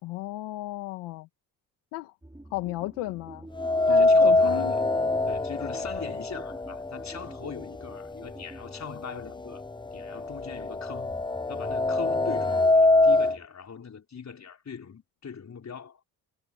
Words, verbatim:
哦，那好瞄准吗？我觉得挺好看的。对，其实就是三点一线嘛，是吧？它枪头有一个一个点，然后枪尾巴有两个点，然后中间有个坑，要把那个坑对准那个第一个点，然后那个第一个点对准对准目标。